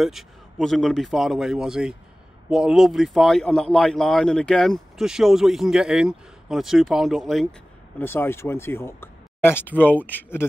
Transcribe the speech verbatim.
Church wasn't going to be far away, was he? What a lovely fight on that light line, and again just shows what you can get in on a two pound hook link and a size twenty hook. Best roach of the